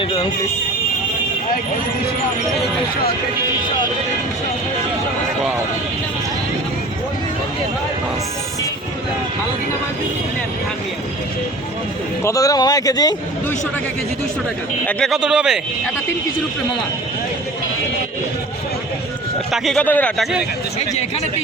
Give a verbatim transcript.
Please. Wow. কত গ্রাম মামা এক কেজি? দুইশো টাকা কেজি। দুইশো টাকা। একটা কত হবে? এটা তিন কেজির উপরে মামা। টাকি কত গ্রাম? টাকি এখানে